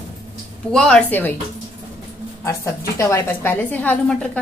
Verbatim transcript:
पुआ और सेवई। और सब्जी तो हमारे पास पहले से है आलू मटर का।